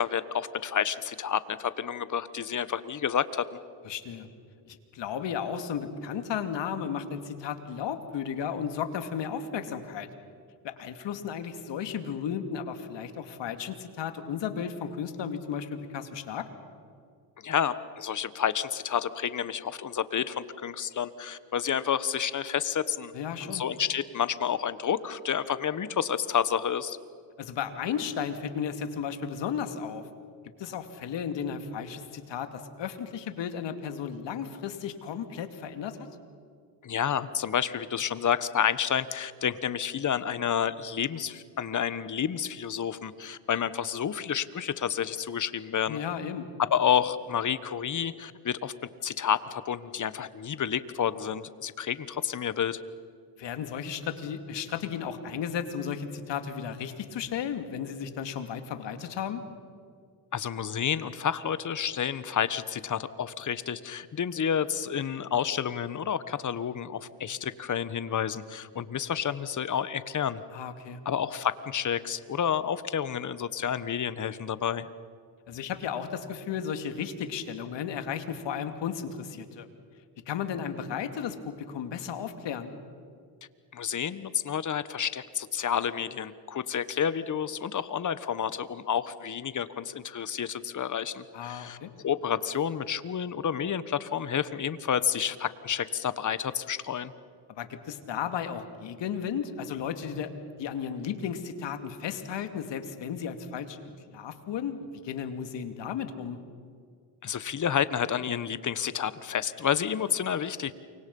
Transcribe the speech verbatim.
werden oft mit falschen Zitaten in Verbindung gebracht, die sie einfach nie gesagt hatten. Verstehe. Ich glaube ja auch, so ein bekannter Name macht ein Zitat glaubwürdiger und sorgt dafür mehr Aufmerksamkeit. Beeinflussen eigentlich solche berühmten, aber vielleicht auch falschen Zitate unser Bild von Künstlern wie zum Beispiel Picasso stark? Ja, solche falschen Zitate prägen nämlich oft unser Bild von Künstlern, weil sie einfach sich schnell festsetzen. Ja, Und so schon. entsteht manchmal auch ein Druck, der einfach mehr Mythos als Tatsache ist. Also bei Einstein fällt mir das ja zum Beispiel besonders auf. Gibt es auch Fälle, in denen ein falsches Zitat das öffentliche Bild einer Person langfristig komplett verändert hat? Ja, zum Beispiel, wie du es schon sagst, bei Einstein denken nämlich viele an, einer Lebens an einen Lebensphilosophen, weil ihm einfach so viele Sprüche tatsächlich zugeschrieben werden. Ja, eben. Aber auch Marie Curie wird oft mit Zitaten verbunden, die einfach nie belegt worden sind. Sie prägen trotzdem ihr Bild. Werden solche Strate Strategien auch eingesetzt, um solche Zitate wieder richtigzustellen, wenn sie sich dann schon weit verbreitet haben? Also Museen und Fachleute stellen falsche Zitate oft richtig, indem sie jetzt in Ausstellungen oder auch Katalogen auf echte Quellen hinweisen und Missverständnisse au- erklären. Ah, okay. Aber auch Faktenchecks oder Aufklärungen in sozialen Medien helfen dabei. Also ich habe ja auch das Gefühl, solche Richtigstellungen erreichen vor allem Kunstinteressierte. Wie kann man denn ein breiteres Publikum besser aufklären? Museen nutzen heute halt verstärkt soziale Medien, kurze Erklärvideos und auch Online-Formate, um auch weniger Kunstinteressierte zu erreichen. Ah, okay. Kooperationen mit Schulen oder Medienplattformen helfen ebenfalls, die Faktenchecks da breiter zu streuen. Aber gibt es dabei auch Gegenwind? Also Leute, die, da- die an ihren Lieblingszitaten festhalten, selbst wenn sie als falsch entlarvt wurden? Wie gehen denn Museen damit um? Also viele halten halt an ihren Lieblingszitaten fest, weil sie emotional wichtig